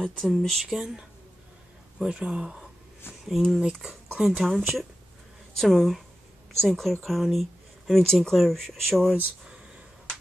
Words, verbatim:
It's in Michigan, with uh, in like Clinton Township, somewhere Saint Clair County. I mean Saint Clair Shores.